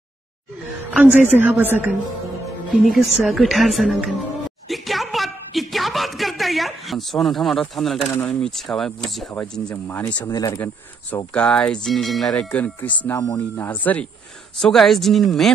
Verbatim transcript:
आं जायजों हाबा जागोन बिनि गोसोआ गोथार जानांगोन। स' नोंथांमोनाथ' थाम्बनेल नायनानै मिथिखाबाय बुजिखाबाय दिनै जों मानि सोमोन्दै रायलायगोन। स' गाइस दिनै जों रायलायगोन कृष्णामणि नार्जारी। स' गाइस दिनैनि मेन